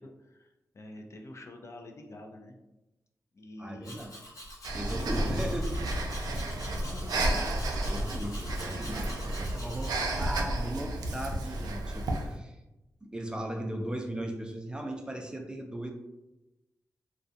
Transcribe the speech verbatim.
É, teve o show da Lady Gaga, né? E... Ah, é verdade. Lotado, gente. Eles falaram que deu dois milhões de pessoas e realmente parecia ter dois